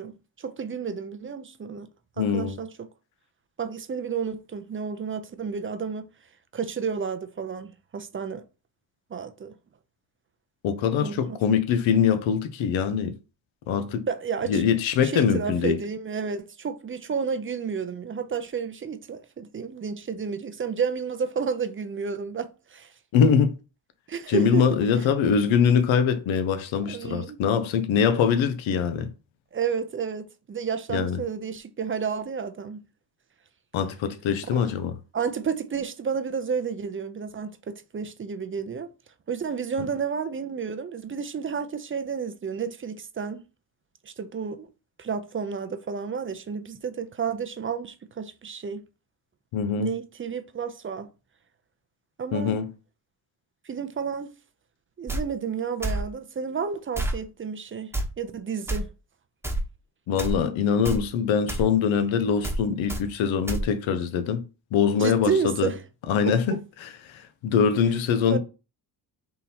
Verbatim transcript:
Çok da gülmedim biliyor musun ona? Hmm. Arkadaşlar çok. Bak ismini bile unuttum. Ne olduğunu hatırlamıyorum. Böyle adamı kaçırıyorlardı falan. Hastane vardı. O kadar Onu çok hatırlıyorum. komikli film yapıldı ki yani artık Ben, ya ye- açık bir yetişmek de şey mümkün itiraf değil. edeyim. Evet. Çok birçoğuna gülmüyorum ya. Hatta şöyle bir şey itiraf edeyim. Linç edilmeyeceksem Cem Yılmaz'a falan da gülmüyorum ben. Cem Yılmaz ya tabii özgünlüğünü kaybetmeye başlamıştır artık. Ne yapsın ki? Ne yapabilir ki yani? Evet, evet. Bir de Yani yaşlandıkça da değişik bir hal aldı ya adam. antipatikleşti mi acaba? Antipatikleşti, bana biraz öyle geliyor. Biraz antipatikleşti gibi geliyor. O yüzden vizyonda ne var bilmiyorum. Biz- Bir de şimdi herkes şeyden izliyor. Netflix'ten işte bu platformlarda falan var ya. Şimdi bizde de kardeşim almış birkaç bir şey. Hı hı. Ne? T V Plus var. Hı Ama hı. film falan izlemedim ya bayağı da. Senin var mı tavsiye ettiğin bir şey? Ya da dizi? Valla inanır mısın ben son dönemde Lost'un ilk üç sezonunu tekrar izledim. Bozmaya Ciddi misin? başladı. Aynen. Dördüncü sezon